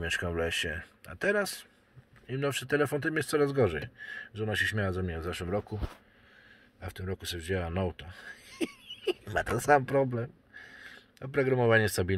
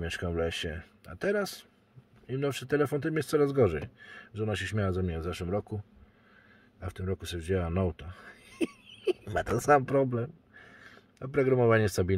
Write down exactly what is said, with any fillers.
Mieszkam w lesie. A teraz im nowszy telefon, tym jest coraz gorzej. Żona się śmiała ze mnie w zeszłym roku, a w tym roku sobie wzięła Note'a. Ma ten sam problem. Oprogramowanie stabilne.